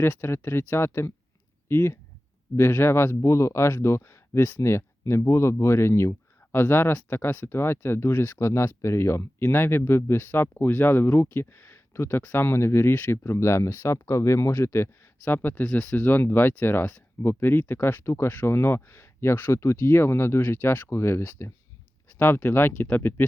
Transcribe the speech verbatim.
триста тридцятим і вже вас було аж до весни, не було бурянів. А зараз така ситуація дуже складна з перейом. І навіть би, би сапку взяли в руки, тут так само не вирішує проблеми. Сапка ви можете сапати за сезон двадцять разів. Бо перій така штука, що воно, якщо тут є, воно дуже тяжко вивезти. Ставте лайки та підписуйтесь.